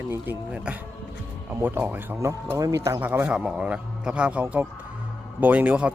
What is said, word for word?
จริงๆเพื่อนอ่ะเอามดออกให้เขาเนาะเราไม่มีตังค์พาเขาไปหาหมอแล้วนะสภาพเขาก็โบยังนึกว่าเขา